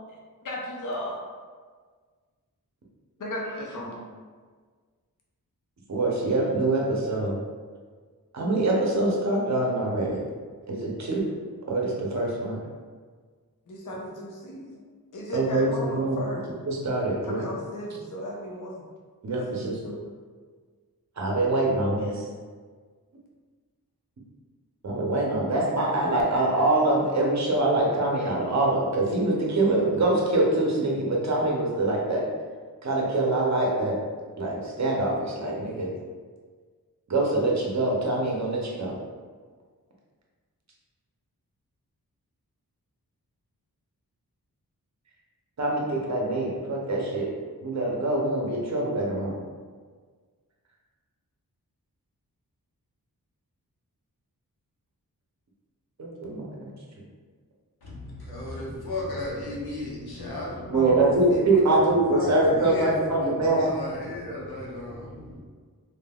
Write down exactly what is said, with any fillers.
Force, yep, new episode. How many episodes started on already? Is it two or is the first one? This time the two seasons. It just got Okay, so over the first. we just started I mean, three. on seven, so that'd be one Yep, it's season. just I've been waiting on this. I've been waiting on that's my I like out of all of them, every show I like Tommy out of all of them because he was the killer. Ghost killed too sneaky, but Tommy was the like that kind of killer I like that like standoffish like nigga. Ghost will let you go. Tommy ain't gonna let you go. Tommy think like me. Fuck that shit. We let him go. We gonna be in trouble later on. Cold as fuck out there, need it. Shout out. Well, that's what it is. My food for Africa, like fucking man.